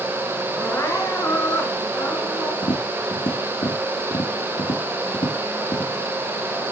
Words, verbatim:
(no speech)